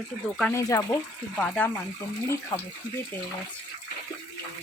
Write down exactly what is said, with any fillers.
একটু দোকানে যাব, একটু বাদাম আনতে, মুড়ি খাবো, খিদে পেয়ে গেছে।